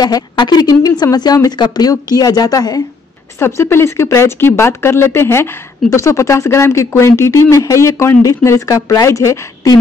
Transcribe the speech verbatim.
है। आखिर किन किन समस्याओं में इसका प्रयोग किया जाता है। सबसे पहले इसके प्राइस की बात कर लेते हैं। दो सौ पचास ग्राम की क्वांटिटी में है ये कंडीशनर। इसका प्राइस है तीन